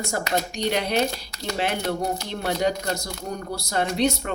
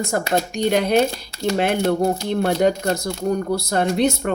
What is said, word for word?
संपत्ति रहे कि मैं लोगों की मदद कर सकूं, उनको सर्विस